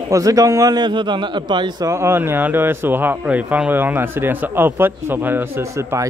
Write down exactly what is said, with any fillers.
我是刚刚列车长的二八一十二二，你要六月十五号瑞芳瑞芳南四点十二分所拍的是四八。